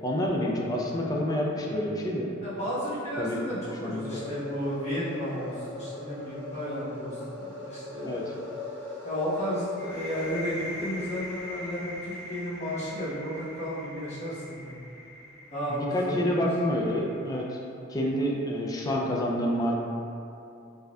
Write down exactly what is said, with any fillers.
Onlar da mevcut. Aslında Kagome yapmıştı öyle bir şey de. Ya bazı ülkeler Tabii zaten çok şu an ucuz, yok. işte bu Vietnam olsun, işte ne bileyim Tayland olsun, işte Evet. ya o tarz e, yerlere gittiğimiz zaman böyle hani Türkiye'nin maaşıyla bir orada kral gibi yaşarsın yani. Daha Birkaç ucuz yere oluyor. baktım öyle. Evet. Kendi e, şu an kazandığım